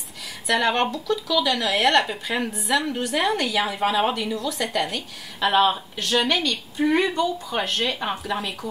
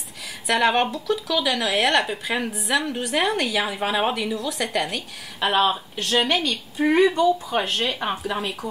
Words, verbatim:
Vous allez avoir beaucoup de cours de Noël, à peu près une dizaine, douzaine, et il, y en, il va en avoir des nouveaux cette année. Alors, je mets mes plus beaux projets en, dans mes cours